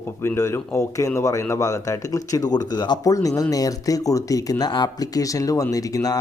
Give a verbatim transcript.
Popup വിൻഡോയിലും okay എന്ന് പറയുന്ന ഭാഗത്തായിട്ട് ക്ലിക്ക് ചെയ്ത് കൊടുക്കുക. അപ്പോൾ നിങ്ങൾ നേരത്തെ കൊടുത്തിരിക്കുന്ന ആപ്ലിക്കേഷനിൽ വന്നിരിക്കുന്ന